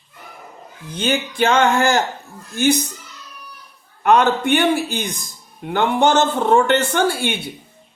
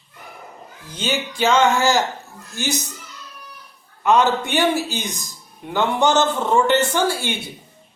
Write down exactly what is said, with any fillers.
ये क्या है? इस RPM is number of rotation is